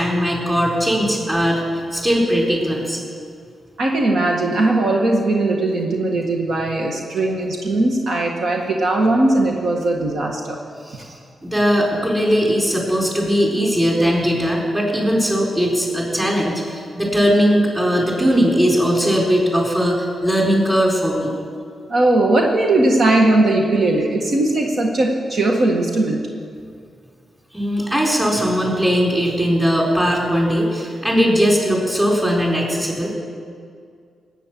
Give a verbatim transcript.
and my cord chains are still pretty clumsy. I can imagine. I have always been a little intimidated by string instruments. I tried guitar once and it was a disaster. The ukulele is supposed to be easier than guitar, but even so, it's a challenge. The turning, uh, the tuning is also a bit of a learning curve for me. Oh, what made you decide on the ukulele? It seems like such a cheerful instrument. Mm, I saw someone playing it in the park one day, and it just looked so fun and accessible.